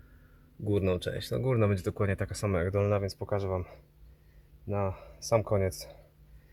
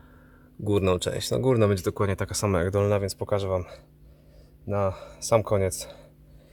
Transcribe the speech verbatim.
górną część. No górna będzie dokładnie taka sama jak dolna, więc pokażę Wam na sam koniec